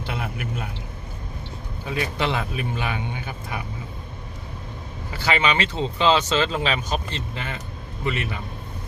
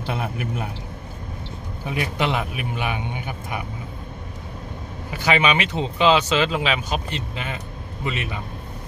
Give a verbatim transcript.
ตลาดริมรางเขาเรียกตลาดริมรางนะครับถามครับถ้าใครมาไม่ถูกก็เซิร์ชโรงแรมฮอปอินนะฮะบุรีรัมย์